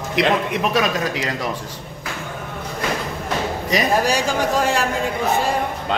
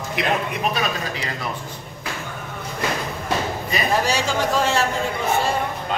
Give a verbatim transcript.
¿Y por, ¿Y por qué no te retiras entonces? ¿Eh? A ver, esto me coge a mí de consejo.